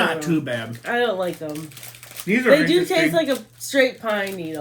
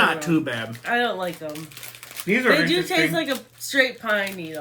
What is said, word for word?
not too bad. I don't like them. These are they do taste like a straight pine needle.